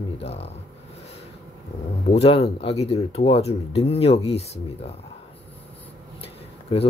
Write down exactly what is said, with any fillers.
입니다. 모자는 아기들을 도와줄 능력이 있습니다. 그래서